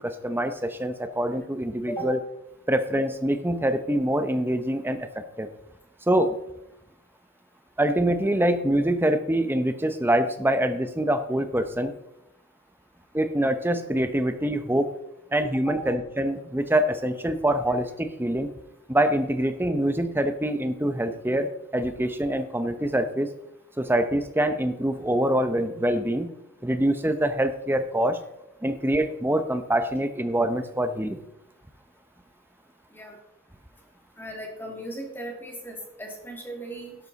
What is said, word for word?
customize sessions according to individual preference, making therapy more engaging and effective. So ultimately, like music therapy enriches lives by addressing the whole person. It nurtures creativity, hope, and human connection, which are essential for holistic healing. By integrating music therapy into healthcare, education, and community service, societies can improve overall well being, reduces the healthcare cost, and create more compassionate environments for healing. Yeah. I like uh, music therapy is es- especially